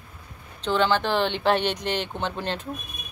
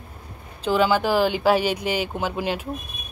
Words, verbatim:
चौरामा तो लिपा जाइए कुमार पूर्णिया ठू